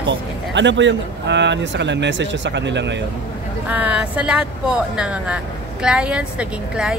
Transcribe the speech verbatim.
Po. Ano po yung uh, ano sa kanila, message sa kanila ngayon? Uh, sa lahat po ng uh, clients, naging clients,